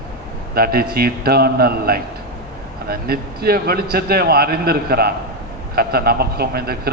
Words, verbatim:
That is eternal light. அந்த நித்திய வெளிச்சத்தை அவன் அறிந்திருக்கிறான். கர்த்தர் நமக்கும் இந்த